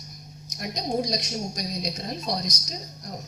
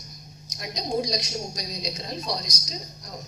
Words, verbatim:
అంటే మూడు లక్షల ముప్పై వేల ఎకరాలు ఫారెస్ట్